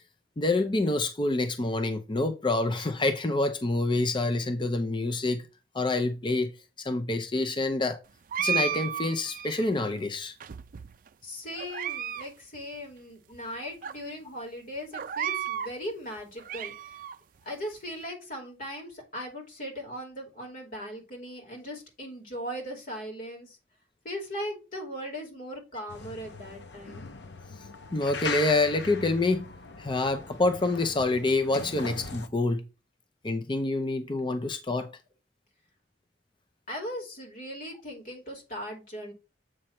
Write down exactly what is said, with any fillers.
There will be no school next morning, no problem. I can watch movies or listen to the music or I'll play some PlayStation. The kitchen item feels special in holidays. Same, like same night during holidays, it feels very magical. I just feel like sometimes I would sit on the on my balcony and just enjoy the silence. Feels like the world is more calmer at that time. Okay, le- let you tell me, uh, apart from this holiday, what's your next goal? Anything you need to want to start? I was really thinking to start journaling.